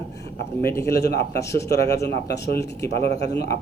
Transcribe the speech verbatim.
আপনি মেডিকেলের জন্য, আপনার সুস্থ রাখার জন্য, আপনার শরীরকে কি ভালো রাখার জন্য